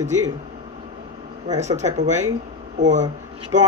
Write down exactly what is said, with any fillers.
do, right? Some type of way, or bond.